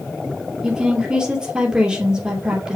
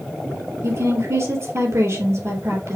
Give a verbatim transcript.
You can increase its vibrations by practice.